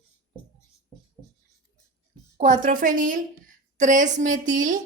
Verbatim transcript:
cuatro fenil, tres metil